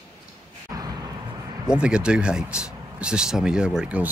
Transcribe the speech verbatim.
One thing I do hate is this time of year where it goes